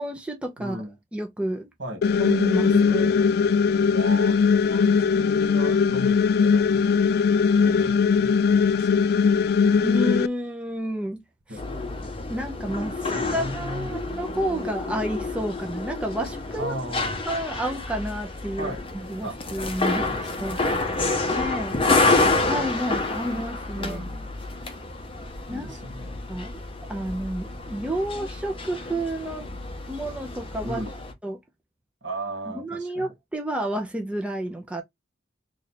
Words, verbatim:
本酒とかうん。よくはい。飲みます。ああ、日本酒は飲むんですね。うーん。うん。なんか、ま、酢豚の方が合いそうかな。なんか和食あは合うかなっていあ、はい。う感じはあ、するんですけど。ねえ。はいはい、合いますね。うん。いなんか、いですね。あの、洋食風のものとかはちょっうん。と、ああ、ものによっ確かに。ては合わせづらいのか